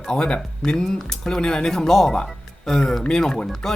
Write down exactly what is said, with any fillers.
เอาให้แบบเน้นเขาเรียกว่าเน้นอะไรเน้นทำรอบอ่ะเออไม่เน้นหวังผลก็